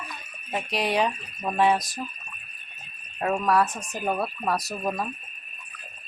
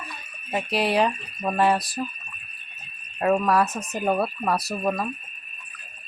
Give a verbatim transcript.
তাকে এয়া বনাই আছোঁ আৰু মাছ আছে লগত, মাছো বনাম।